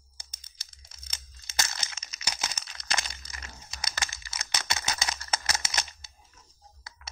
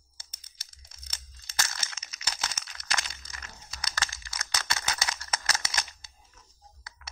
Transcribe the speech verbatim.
(no speech)